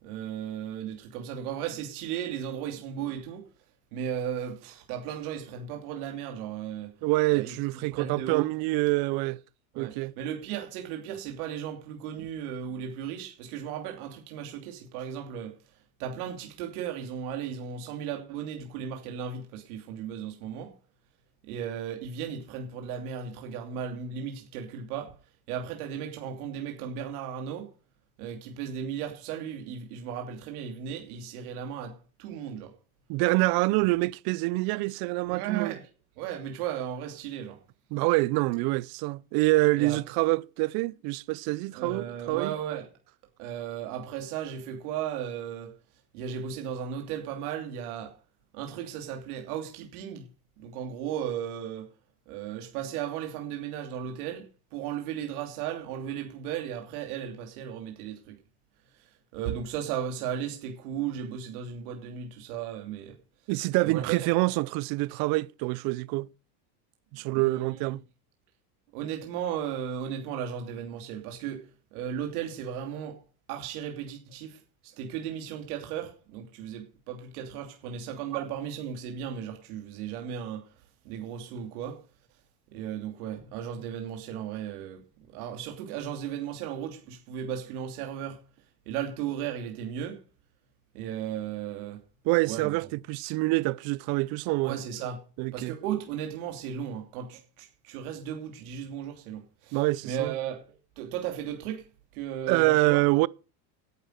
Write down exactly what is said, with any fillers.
euh, des trucs comme ça. Donc en vrai, c'est stylé, les endroits ils sont beaux et tout. Mais euh, pff, t'as plein de gens, ils se prennent pas pour de la merde. Genre, euh, Ouais, ils, tu ils se fréquentes prennent un de peu un ouf. milieu. euh, Ouais, Ouais. ok. Mais le pire, tu sais que le pire, c'est pas les gens plus connus euh, ou les plus riches. Parce que je me rappelle, un truc qui m'a choqué, c'est que par exemple, euh, t'as plein de TikTokers, ils ont, allez, ils ont cent mille abonnés, du coup les marques elles l'invitent parce qu'ils font du buzz en ce moment. Et euh, ils viennent, ils te prennent pour de la merde, ils te regardent mal, limite ils te calculent pas. Et après, t'as des mecs, tu rencontres des mecs comme Bernard Arnault, euh, qui pèsent des milliards, tout ça. Lui, il- je me rappelle très bien, il venait et il serrait la main à tout le monde, genre. Bernard Arnault, le mec qui pèse des milliards, il serre la main à Ouais, tout le monde. ouais. Ouais, mais tu vois, en vrai stylé, genre. Bah ouais, non, mais ouais, c'est ça. Et euh, Et les autres ap- travaux que tu as fait? Je sais pas si ça se dit, travaux, euh, travail? ouais, ouais. Euh, après ça, j'ai fait quoi? Euh, il y a- j'ai bossé dans un hôtel pas mal. Il y a un truc, ça s'appelait housekeeping. Donc en gros, euh, euh, je passais avant les femmes de ménage dans l'hôtel pour enlever les draps sales, enlever les poubelles et après, elle, elle passait, elle remettait les trucs. Euh, donc ça, ça, ça allait, c'était cool. J'ai bossé dans une boîte de nuit, tout ça. euh, Mais, Et si tu mais avais une voilà. préférence entre ces deux travails, tu aurais choisi quoi? Sur le long terme? Honnêtement, euh, honnêtement, l'agence d'événementiel. Parce que euh, l'hôtel, c'est vraiment archi répétitif. C'était que des missions de quatre heures. Donc tu faisais pas plus de quatre heures. Tu prenais cinquante balles par mission. Donc c'est bien. Mais genre, tu faisais jamais un, des gros sous ou quoi. Et euh, donc, ouais, agence d'événementiel en vrai. euh, alors, surtout qu'agence d'événementiel, en gros, tu- je pouvais basculer en serveur. Et là, le taux horaire, il était mieux. Et euh, Ouais, ouais, serveur, bon. t'es plus stimulé, t'as plus de travail, tout ça, Ouais, ouais. c'est ça. Ok. Parce que haute, honnêtement, c'est long, hein. Quand tu, tu, tu restes debout, tu dis juste bonjour, c'est long. Bah ouais, c'est Mais ça. euh, t- toi, t'as fait d'autres trucs que euh, Euh, Shiva? ouais.